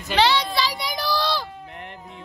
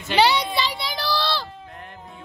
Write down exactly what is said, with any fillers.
मैं